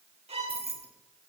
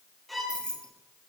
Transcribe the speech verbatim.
(no speech)